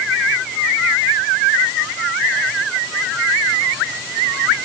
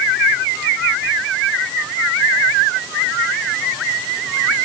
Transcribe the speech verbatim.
(no speech)